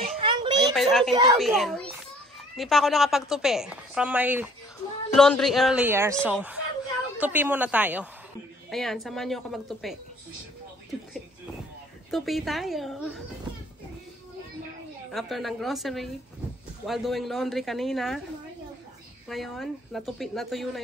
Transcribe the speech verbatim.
Ayun pa yung aking tupiin. Hindi pa ako nakapagtupi from my laundry earlier. So, tupi muna tayo. Ayan, samahan nyo ako magtupi. Tupi. Tupi tayo. After ng grocery, while doing laundry kanina, ngayon, natupi, natuyo na